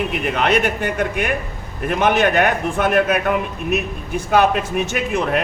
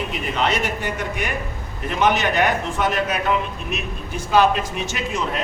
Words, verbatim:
कीजिएगा। आइए देखते हैं करके, जैसे मान लिया जाए दूसरा लेयर का एटम जिसका अपेक्स नीचे की ओर है